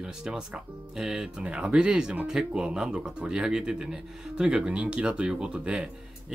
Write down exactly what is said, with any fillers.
の知ってますか？えーっとね、アベレージでも結構何度か取り上げててね、とにかく人気だということで、